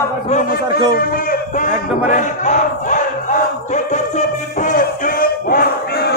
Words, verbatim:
मोसारखौ एकदमबारे